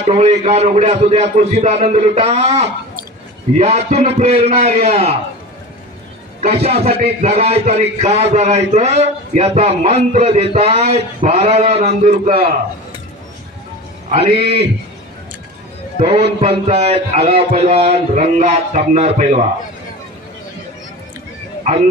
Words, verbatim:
टोळे का नोगडे असू द्या, कुशीत आनंद लुटा, यातून प्रेरणा घ्या. कशासाठी जगायचं आणि का जगायचं याचा मंत्र देतायत बाराला नांदुरकर. आणि दोन पंचायत आगाव पैलवान, रंगात तापणार पैलवान.